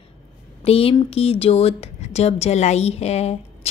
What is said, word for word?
प्रेम की जोत जब जलाई है,